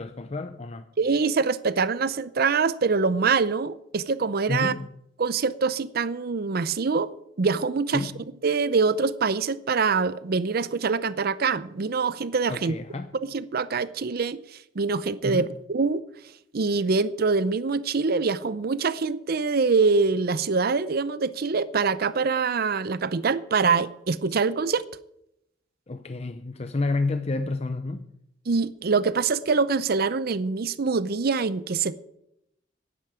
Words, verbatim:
¿Puedes comprar o no? Sí, se respetaron las entradas, pero lo malo es que como era Ujú. un concierto así tan masivo, viajó mucha Sí. gente de otros países para venir a escucharla cantar acá. Vino gente de Okey, Argentina, ajá. por ejemplo, acá a Chile, vino gente de Ujú. Perú, y dentro del mismo Chile viajó mucha gente de las ciudades, digamos, de Chile para acá, para la capital, para escuchar el concierto. Okey, entonces una gran cantidad de personas, ¿no? Y lo que pasa es que lo cancelaron el mismo día en que se